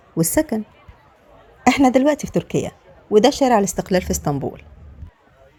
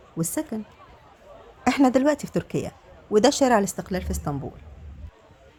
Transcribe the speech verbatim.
والسكن. احنا دلوقتي في تركيا، وده شارع الاستقلال في اسطنبول.